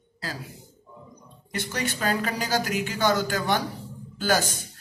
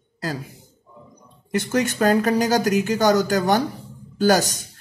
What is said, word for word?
N. इसको expand करने का तरीकेकार होता है वन प्लस